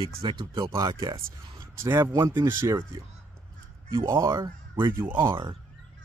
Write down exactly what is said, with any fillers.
Executive Appeal Podcast. Today I have one thing to share with you. You are where you are